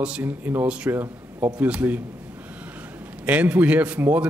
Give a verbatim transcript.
In, in Austria, obviously, and we have more than